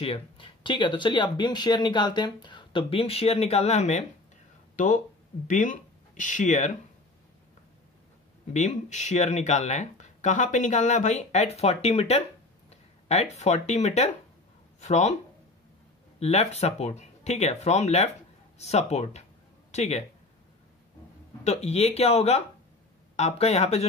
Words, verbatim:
Share. ठीक है, तो चलिए अब बीम शेयर निकालते हैं। तो बीम शेयर निकालना हमें, तो बीम शेयर बीम शेयर निकालना है। कहां पे निकालना है भाई? Eight forty metre eight forty metre from left support. ठीक है, फ्रॉम लेफ्ट सपोर्ट। ठीक है, तो ये क्या होगा आपका यहां पे जो